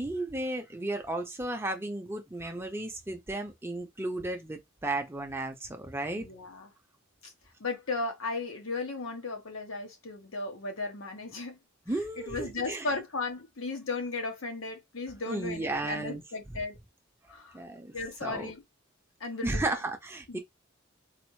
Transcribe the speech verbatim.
we were we are also having good memories with them included with bad one also, right? Yeah. But uh, I really want to apologize to the weather manager. It was just for fun. Please don't get offended. Please don't do anything Yes, unexpected. We yes. are So sorry and we'll do better. it